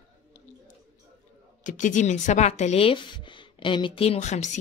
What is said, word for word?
تبتدي من سبعة آلاف ميتين وخمسين